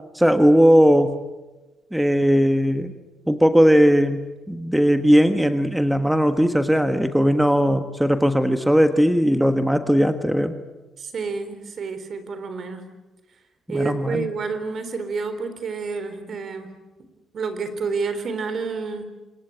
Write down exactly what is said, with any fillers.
O sea, hubo eh, un poco de, de bien en, en la mala noticia. O sea, el gobierno se responsabilizó de ti y los demás estudiantes, veo. Sí, sí, sí, por lo menos. Y Menos después mal. igual me sirvió porque eh, lo que estudié al final